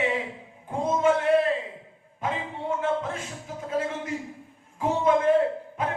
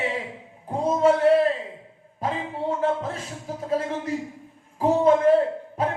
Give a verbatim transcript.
గోవలే పరిపూర్ణ పరిశుద్ధత కలిగి ఉంది. గోవలే